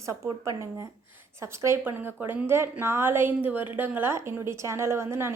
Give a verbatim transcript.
Support பண்ணுங்கள், subscribe பண்ணுங்கள். குறைந்த நாலஞ்சு வருடங்களாக என்னுடைய சேனலை வந்து நான்